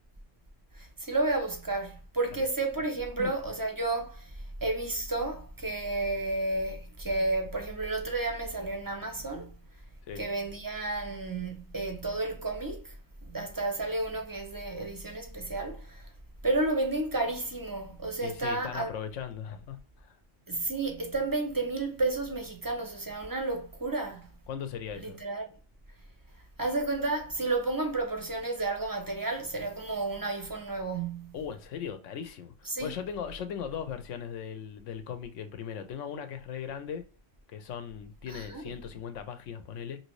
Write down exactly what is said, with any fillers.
Sí lo voy a buscar, porque sé, por ejemplo, o sea, yo he visto que, que por ejemplo, el otro día me salió en Amazon que Sí. vendían eh, todo el cómic, hasta sale uno que es de edición especial, pero lo venden carísimo, o sea, Y sí, está, están a- aprovechando. sí, está en veinte mil pesos mexicanos, o sea, una locura, ¿Cuánto sería eso? literal. Haz de cuenta, si lo pongo en proporciones de algo material, sería como un iPhone nuevo. Uh, ¿en serio? Carísimo. Bueno, yo Sí, tengo, yo tengo dos versiones del, del cómic del primero. Tengo una que es re grande, que son, tiene ciento cincuenta páginas, ponele.